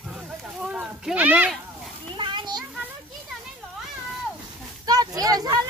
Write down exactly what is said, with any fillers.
Cái này mẹ. Mà nhỉ, con nó chỉ cho nên lỗi không? Có chỉ là sao